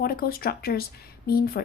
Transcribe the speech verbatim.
cortical structures mean for